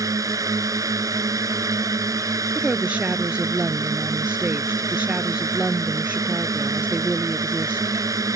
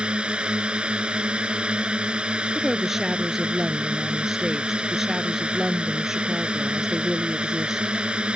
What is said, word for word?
What are the shadows of London on the stage to the shadows of London or Chicago as they really exist?